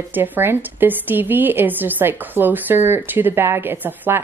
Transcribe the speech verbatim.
different. This Stevie is just like closer to the bag. It's a flat